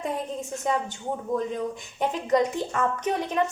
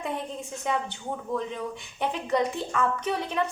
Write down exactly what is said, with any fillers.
है कि किसी से आप झूठ बोल रहे हो या फिर गलती आपकी हो लेकिन आप